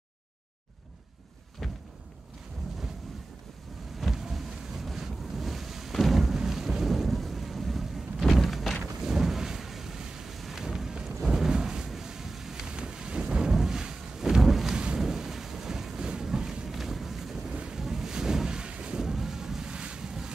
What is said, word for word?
(no speech)